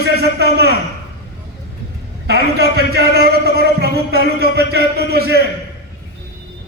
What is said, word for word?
સત્તામાં તાલુકા પંચાયત આવે તમારો પ્રમુખ તાલુકા પંચાયત નો જોશે,